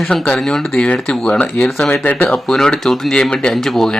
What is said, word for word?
ശേഷം കരഞ്ഞുകൊണ്ട് ദിവ്യയെടുത്ത് പോവുകയാണ്. ഈ ഒരു സമയത്തായിട്ട് അപ്പുവിനോട് ചോദ്യം ചെയ്യാൻ വേണ്ടി അഞ്ചു പോവുകയാണ്.